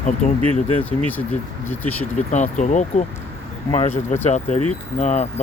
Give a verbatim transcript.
Автомобіль одинадцятий місяць дві тисячі дев'ятнадцятого року, майже двадцятий рік, на